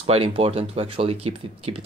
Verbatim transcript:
quite important to actually keep it, keep it